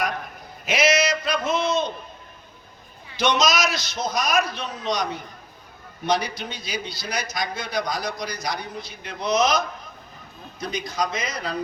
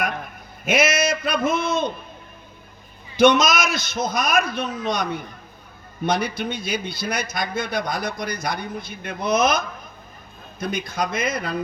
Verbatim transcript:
হে প্রভু, তোমার সোহার জন্য আমি, মানে তুমি যে বিছানায় থাকবে ওটা ভালো করে ঝাড়ি মুছি দেব, তুমি খাবে, রান্না